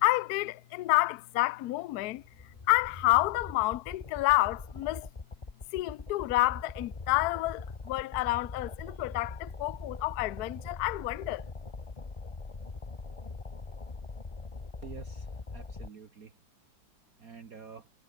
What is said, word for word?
I did in that exact moment, and how the mountain clouds mist seemed to wrap the entire world world around us in a protective cocoon of adventure and wonder. Yes, absolutely. And uh,